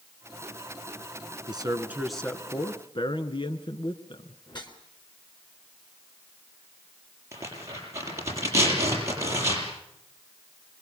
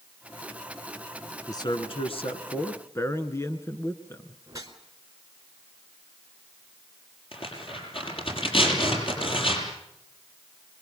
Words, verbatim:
The servitors set forth, bearing the infant with them.